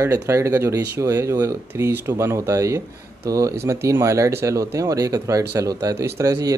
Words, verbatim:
एथेराइड का जो रेशियो है जो थ्री इज टू वन होता है ये, तो इसमें तीन माइलॉइड सेल होते हैं और एक एथेराइड सेल होता है। तो इस तरह से ये